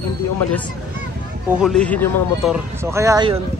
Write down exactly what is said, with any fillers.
hindi umalis, puhulihin yung mga motor. So kaya ayun,